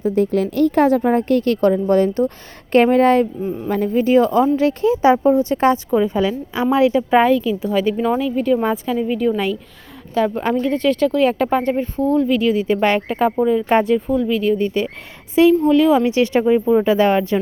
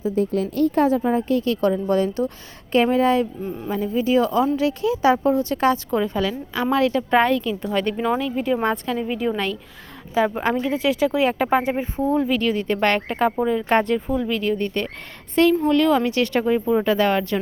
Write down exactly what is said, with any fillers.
তো দেখলেন এই কাজ আপনারা কে কে করেন বলেন তো, ক্যামেরায় মানে ভিডিও অন রেখে তারপর হচ্ছে কাজ করে ফেলেন। আমার এটা প্রায়ই কিন্তু হয়, দেখবেন অনেক ভিডিও মাঝখানে ভিডিও নাই, তারপর আমি কিন্তু চেষ্টা করি একটা পাঞ্জাবির ফুল ভিডিও দিতে বা একটা কাপড়ের কাজের ফুল ভিডিও দিতে, সেম হলেও আমি চেষ্টা করি পুরোটা দেওয়ার জন্য।